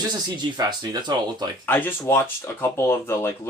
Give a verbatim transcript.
Just a C G fast to me, that's what it looked like. I just watched a couple of the like